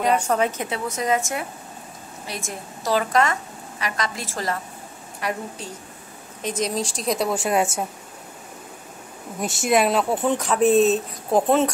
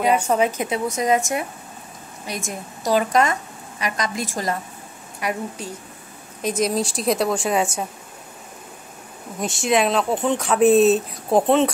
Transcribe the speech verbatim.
আর সবাই খেতে বসে গেছে। এই যে তরকা আর কাবলি ছোলা আর রুটি। এই যে মিষ্টি খেতে বসে গেছে। মিষ্টি দেখ না কখন খাবে কখন